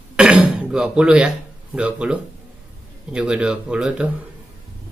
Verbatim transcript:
dua puluh ya, dua puluh juga dua puluh tuh.